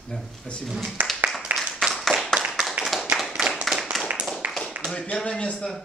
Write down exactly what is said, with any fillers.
Да, спасибо. Ну и первое место.